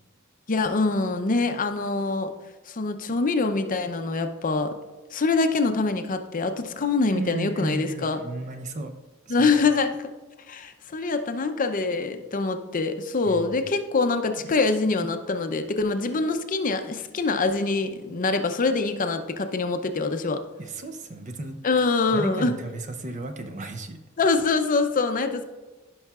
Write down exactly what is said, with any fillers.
いや、うん、ね、あの、その調味料みたいなのやっぱ、それだけのために買って、あと使わないみたいな良くないですか？ ほんまにそう。そうそう。なんか、それやったらなんかで、と思って、そう。で、うん。結構なんか近い味にはなったので、てか、まあ、自分の好きに、好きな味になればそれでいいかなって勝手に思ってて、私は。え、そうっすよね。別にう誰かにん。食べさせるわけでもないし。そうそうそうそう。なんやったら